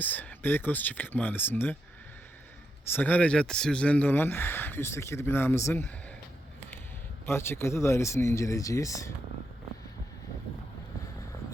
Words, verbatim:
Beykoz Çiftlik Mahallesi'nde Sakarya Caddesi üzerinde olan müstakil binamızın bahçe katı dairesini inceleyeceğiz.